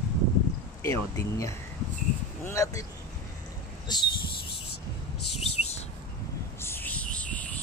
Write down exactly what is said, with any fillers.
iodinnya natin.